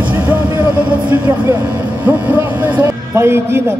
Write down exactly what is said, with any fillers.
Чемпионата двадцати трёх лет. Двукратный поединок.